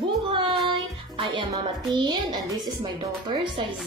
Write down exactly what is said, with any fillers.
Buhay! I am Mama Tin and this is my daughter, Saiza.